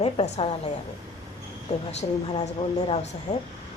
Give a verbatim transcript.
प्रसादाला यावे. तेव्हा श्री महाराज बोलले, रावसाहेब